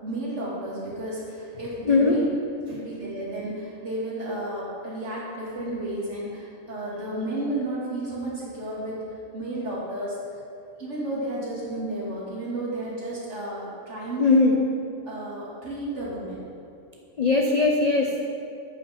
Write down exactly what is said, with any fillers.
male doctors, because if the male Mhm. should be there, then they will uh, react different ways, and uh, the men will not feel so much secure with male doctors, even though they are just doing their work, even though they are just uh, trying to Mhm. uh, treat the women. Yes, yes, yes.